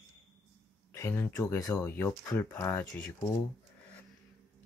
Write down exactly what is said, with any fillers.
되는 쪽에서 옆을 바라주시고